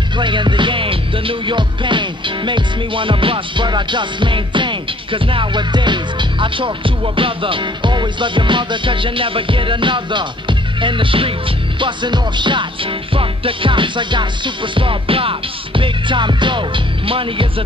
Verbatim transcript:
Playing the game, the New York pain makes me wanna bust, but I just maintain. Cause nowadays, I talk to a brother. Always love your mother, cause you never get another. In the streets, busting off shots. Fuck the cops, I got superstar props. Big time dough, money is a